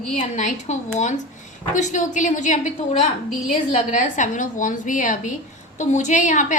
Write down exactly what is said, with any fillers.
या night of wands. कुछ लोगों के लिए मुझे यहाँ पे थोड़ा डिलेज लग रहा है, सेवन ऑफ वॉन्ड्स भी है अभी, तो मुझे यहाँ पे